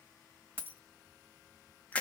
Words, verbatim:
(no speech)